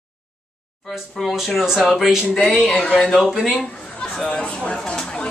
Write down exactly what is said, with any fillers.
First promotional celebration day and grand opening. So